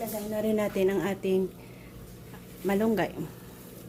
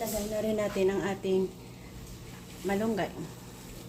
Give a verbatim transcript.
Tanggal na rin natin ang ating malunggay.